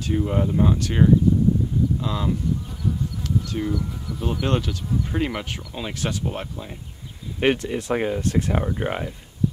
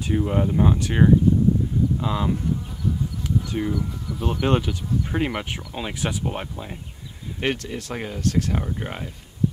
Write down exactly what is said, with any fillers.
to uh, the mountains here, um, to a village that's pretty much only accessible by plane. It's, it's like a six hour drive.